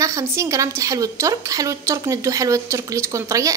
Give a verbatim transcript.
خمسين غرام تاع حلوى الترك. حلوى الترك ندو حلوى الترك اللي تكون طريه،